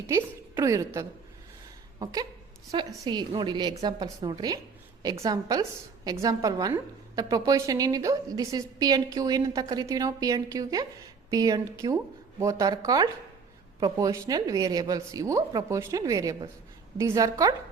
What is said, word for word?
It is true ಇರುತ್ತದು. Okay, so C ನೋಡಿ ಇಲ್ಲಿ examples ನೋಡ್ರಿ. ಎಕ್ಸಾಂಪಲ್ಸ್ ಎಕ್ಸಾಂಪಲ್ ಒನ್, ದ ಪ್ರೊಪೋಸಿಷನ್ ಏನಿದು, this is P and Q ಏನಂತ ಕರಿತೀವಿ ನಾವು P and ಕ್ಯೂಗೆ. P and Q both are called proportional variables. ಇವು proportional variables. These are called